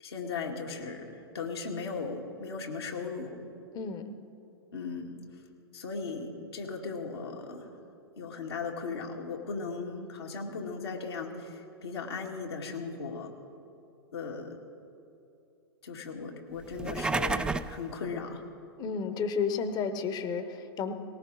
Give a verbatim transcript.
现在就是等于是没有没有什么收入。嗯嗯，所以这个对我有很大的困扰，我不能好像不能再这样比较安逸的生活，呃，就是我我真的是很困扰。嗯，就是现在其实要